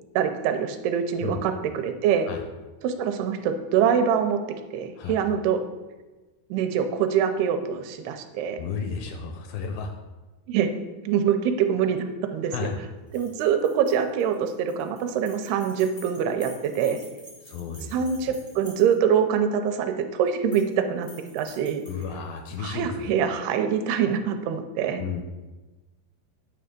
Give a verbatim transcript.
行ったり来たりをしてるうちに分かってくれて、はい。そしたらその人ドライバーを持ってきて、部はい。屋のドネジをこじ開けようとしだして、無理でしょう、それは。ええ、もう結局無理だったんですよ。はい。でもずーっとこじ開けようとしてるから、またそれもさんじゅっぷんぐらいやってて、そうですよね。さんじゅっぷんずーっと廊下に立たされてトイレも行きたくなってきたし、うわー、厳しいですね。早く部屋入りたいなと思って。うん。